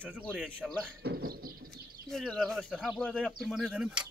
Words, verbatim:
Çocuk oraya inşallah. Gideceğiz arkadaşlar. Ha burayı da yaptırma nedenim.